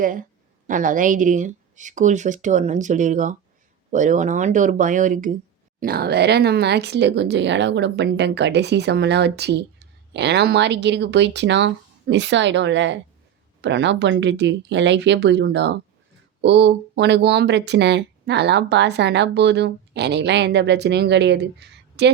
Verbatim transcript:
நல்லா தான் எழுதிருக்கேன். School first வரணும்னு சொல்லியிருக்கான். வருவானான்ட்டு ஒரு பயம் இருக்குது. நான் வேறு அந்த மேக்ஸில் கொஞ்சம் ஏடா கூட பண்ணிட்டேன் கடைசி சம்மெல்லாம் வச்சு. ஏன்னா மார்க் இருக்கு போயிடுச்சுன்னா மிஸ் ஆகிடும்ல, அப்புறம் என்ன பண்ணுறது, என் லைஃபே போயிடும்டா. ஓ உனக்கு உன் பிரச்சனை, நான்லாம் பாஸ் ஆனால் போதும், எனக்குலாம் எந்த பிரச்சனையும் கிடையாது.